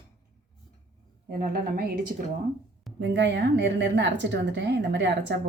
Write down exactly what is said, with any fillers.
இதை நல்லா நம்ம இடிச்சுக்கிடுவோம். வெங்காயம் நெரு நெருன்னு அரைச்சிட்டு வந்துட்டேன். இந்த மாதிரி அரைச்சா